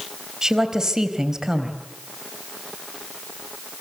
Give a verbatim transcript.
She liked to see things coming.